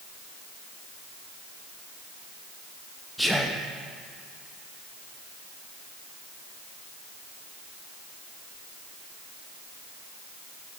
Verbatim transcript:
J.